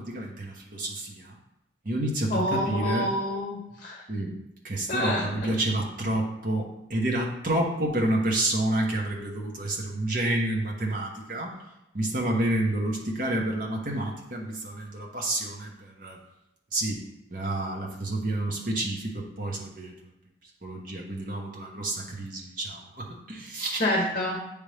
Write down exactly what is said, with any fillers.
praticamente la filosofia, io ho iniziato a capire oh. che sta, mi piaceva troppo ed era troppo per una persona che avrebbe dovuto essere un genio in matematica. Mi stava venendo l'orticaria per la matematica, mi stava venendo la passione per sì, la, la filosofia nello specifico, e poi sarebbe diventato psicologia, quindi non ho avuto una grossa crisi, diciamo. Certo.